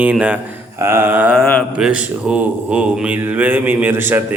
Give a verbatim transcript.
না হা পেশ হো হো মিলবে মিমের সাথে